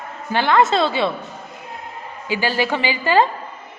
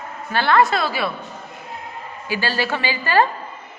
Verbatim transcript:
नाराज हो गए हो? इधर देखो मेरी तरफ।